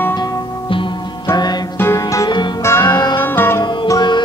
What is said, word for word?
(no speech)